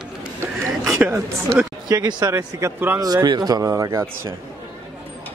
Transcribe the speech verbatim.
Cazzo. Chi è che saresti catturando adesso? Squirtle, ragazzi.